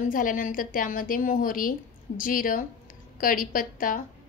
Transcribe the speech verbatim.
झाल्यानंतर त्यामध्ये मोहरी, जिरं, कढीपत्ता,